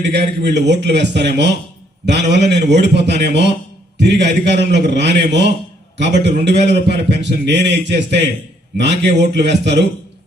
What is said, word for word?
గారికి వీళ్ళు ఓట్లు వేస్తారేమో, దానివల్ల నేను ఓడిపోతానేమో, తిరిగి అధికారంలోకి రానేమో, కాబట్టి రెండు వేల రూపాయల పెన్షన్ నేనే ఇచ్చేస్తే నాకే ఓట్లు వేస్తారు,